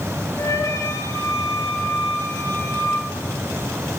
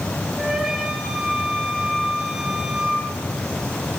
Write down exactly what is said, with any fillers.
(no speech)